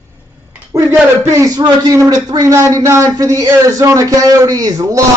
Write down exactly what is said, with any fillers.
We've got a base rookie number to three ninety-nine for the Arizona Coyotes.